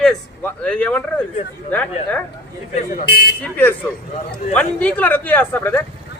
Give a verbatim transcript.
ఏమంటారు CPS one week లో రద్దు చేస్తా బ్రదర్.